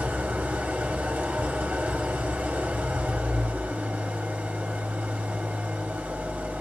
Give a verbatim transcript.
(no speech)